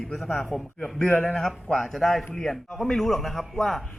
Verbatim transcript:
พฤษภาคมเกือบเดือนเลยนะครับกว่าจะได้ทุเรียนเราก็ไม่รู้หรอกนะครับว่า